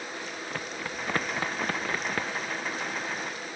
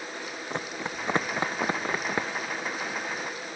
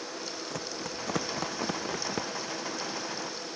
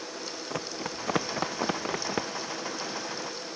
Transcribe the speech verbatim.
(no speech)